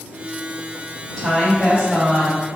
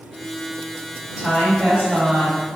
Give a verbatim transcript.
Time has gone.